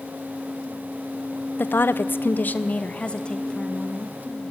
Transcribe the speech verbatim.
The thought of its condition made her hesitate for a moment.